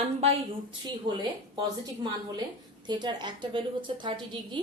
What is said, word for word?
one by root three হলে positive মান হলে থেটার একটা ভ্যালু হচ্ছে থার্টি ডিগ্রি